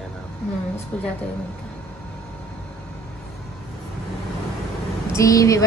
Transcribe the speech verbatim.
School जाते हुए मिलता। जी